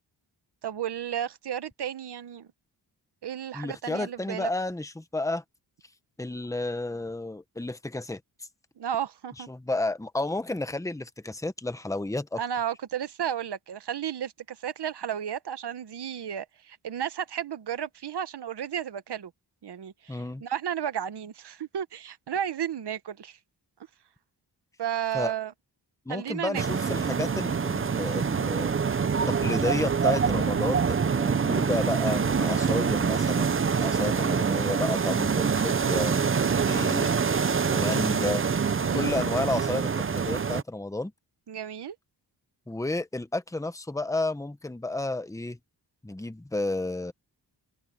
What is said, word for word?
طب والاختيار التاني يعني، ايه الحاجة الاختيار التانية اللي في التاني بالك؟ بقى نشوف بقى ال- الافتكاسات. اه. نشوف بقى، او ممكن نخلي الافتكاسات للحلويات انا اكتر. كنت لسه هقول لك خلي الافتكاسات للحلويات، عشان دي الناس هتحب تجرب فيها، عشان اوريدي هتبقى كلو يعني. مم. انما احنا هنبقى جعانين. انا عايزين ناكل. ف فممكن خلينا بقى نشوف ناكل. الحاجات ال- ال- التقليدية بتاعت رمضان، الموجودة بقى من عصاير مثلا، عصاير طحينية بقى، بامبي، كوكيا، موز، مانجا، كل أنواع العصاير التقليدية بتاعت رمضان. جميل. والأكل نفسه بقى ممكن بقى إيه، نجيب